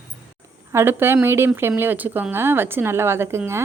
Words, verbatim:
அடுப்பை மீடியம் ஃப்ளேம்லேயே வச்சுக்கோங்க. வச்சு நல்லா வதக்குங்க.